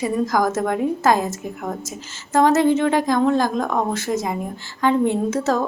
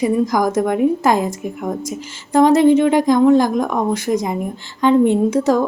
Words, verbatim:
সেদিন খাওয়াতে পারিনি, তাই আজকে খাওয়াচ্ছে। তো আমাদের ভিডিওটা কেমন লাগলো অবশ্যই জানিও। আর মেনুতে তো